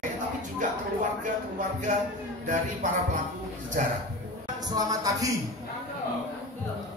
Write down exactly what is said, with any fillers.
tapi juga keluarga-keluarga dari para pelaku sejarah. Selamat pagi.